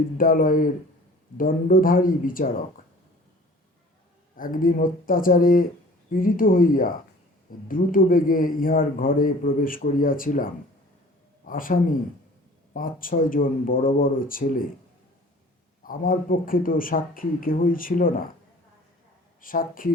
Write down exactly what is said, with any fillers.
বিদ্যালয়ের দণ্ডধারী বিচারক একদিন অত্যাচারে পীড়িত হইয়া দ্রুত বেগে ইহার ঘরে প্রবেশ করিয়াছিলাম। আসামি পাঁচ ছয় জন বড় বড় ছেলে। আমার পক্ষে তো সাক্ষী কেহই ছিল না। সাক্ষী